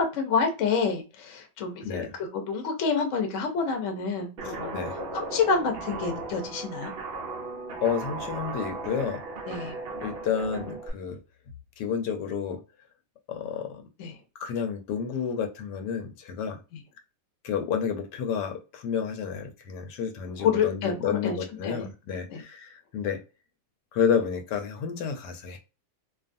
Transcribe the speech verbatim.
같은 거 할 때 좀 이제 네. 그거 농구 게임 한 번 이렇게 하고 나면은 좀 네. 성취감 같은 게 느껴지시나요? 어 성취감도 있고요. 네. 일단 그 기본적으로 어 네. 그냥 농구 같은 거는 제가 네. 그 워낙에 목표가 분명하잖아요. 이렇게 그냥 슛을 던지고 볼을 예 넣는 볼을 예 넣는 슛 예 거잖아요. 네. 네. 근데 그러다 보니까 그냥 혼자 가서 해.